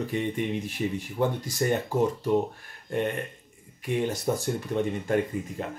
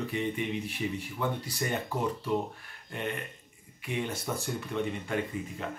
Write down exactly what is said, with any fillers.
che te mi dicevi, quando ti sei accorto eh, che la situazione poteva diventare critica?